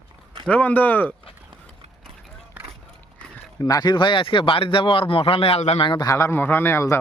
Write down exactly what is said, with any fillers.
এ বন্ধু নাসির ভাই আজকে বাড়ি যাবো আর মশা নেই আলাদা ম্যাঙ্গো হাড়ার মশা নেই আলাদা